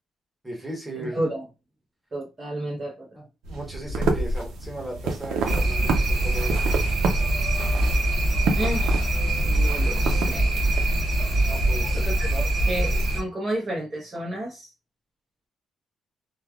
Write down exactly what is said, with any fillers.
Sin Difícil. duda, totalmente de acuerdo. Muchos dicen que se aproxima la Tercera Guerra Mundial por todo esto. Mm, no lo sé. No puede Yo ser. creo que No, que son como diferentes zonas